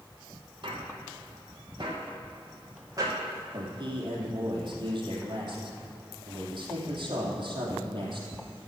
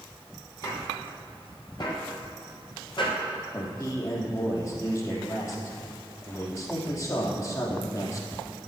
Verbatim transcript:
He and boys used their glasses, and they distinctly saw the southern west.